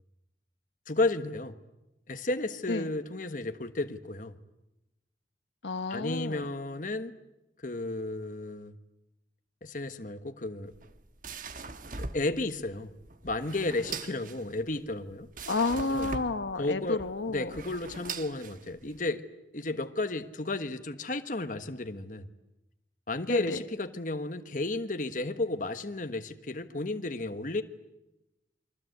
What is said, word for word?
두 가지인데요. 네. 에스엔에스 통해서 이제 볼 때도 있고요. 아. 아니면은 그 에스엔에스 말고 그 그 앱이 있어요. 만 개의 레시피라고 앱이 있더라고요. 아 그걸 네 앱으로. 그걸로 참고하는 것 같아요. 이제 이제 몇 가지 두 가지 이제 좀 차이점을 말씀드리면은 만 개의 네네. 레시피 같은 경우는 개인들이 이제 해 보고 맛있는 레시피를 본인들이 그냥 올리